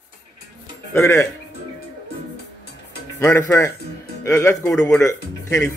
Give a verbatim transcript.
Look at that. Matter of fact, let's go to what a Kenny